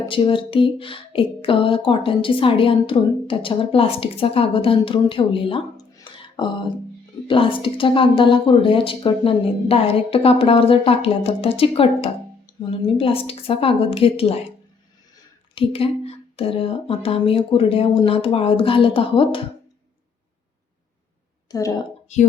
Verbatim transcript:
गच्चीवरती एक कॉटनची साडी अंथरून त्याच्यावर प्लास्टिकचा कागद अंथरून ठेवलेला. प्लास्टिकच्या कागदाला कुरडया चिकटणार नाहीत, डायरेक्ट कापडावर जर टाकल्या तर त्या चिकटतात, म्हणून मी प्लास्टिकचा कागद घेतला आहे. ठीक आहे, तर आता आम्ही या कुरडया उन्हात वाळत घालत आहोत. तर ही